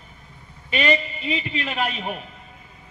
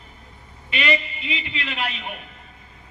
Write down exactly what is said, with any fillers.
एक ईंट भी लगाई हो